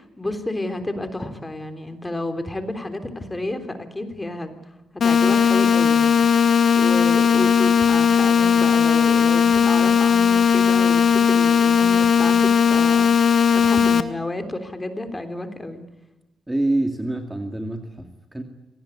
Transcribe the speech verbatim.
بص، هي هتبقى تحفة يعني. انت لو بتحب الحاجات الأثرية فأكيد هي هت... هتعجبك قوي قوي يعني. و... وتوت عنخ آمون بقى، لو لو انت تعرف عنه كده وتشوف الموميا بتاعته في متحف المومياوات والحاجات دي هتعجبك قوي. اي سمعت عن ذا المتحف، كان